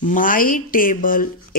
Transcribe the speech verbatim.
My table